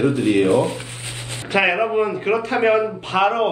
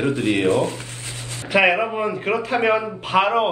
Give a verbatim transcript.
재료들이에요. 자, 여러분, 그렇다면 바로